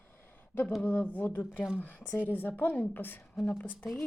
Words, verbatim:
Добавила в воду прям цей різапон, він, вона постоїть.